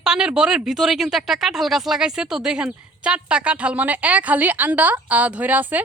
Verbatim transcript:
পানের বরের ভিতরে কিন্তু একটা কাঁঠাল গাছ লাগাইছে। তো দেখেন চারটা কাঁঠাল মানে এক হালি আন্ডা ধরে আছে।